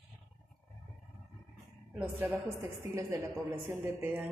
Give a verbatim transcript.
Los trabajos textiles de la población de Peaño